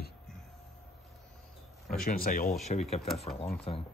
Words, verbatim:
I shouldn't say old. Chevy kept that for a long time.